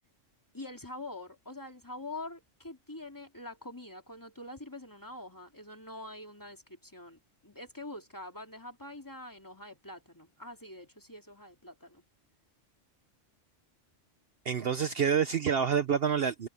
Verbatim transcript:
Y el sabor, o sea, el sabor que tiene la comida cuando tú la sirves en una hoja, eso no hay una descripción. Es que busca bandeja paisa en hoja de plátano. Ah, sí, de hecho sí es hoja de plátano. Entonces quiere decir que la hoja de plátano le,